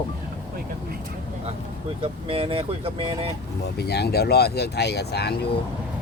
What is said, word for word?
คุยกับคุยกับแม่แน่คุยกับแม่แน่บ่เป็นหยังเดี๋ยวรอเทือกไทยกับสารอยู่